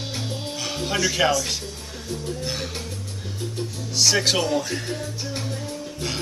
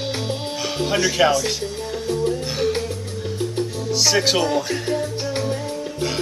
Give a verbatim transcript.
one hundred calories. six oh one.